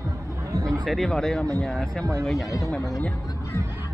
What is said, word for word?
Mình sẽ đi vào đây và mình xem mọi người nhảy trong này mọi người nhé.